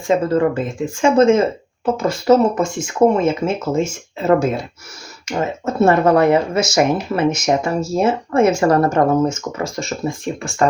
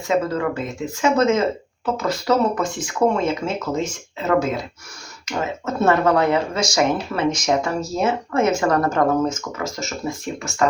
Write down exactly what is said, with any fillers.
це буду робити. Це буде по-простому, по-сільському, як ми колись робили. От нарвала я вишень, в мене ще там є, але я взяла, набрала в миску, просто щоб на стіл поставити.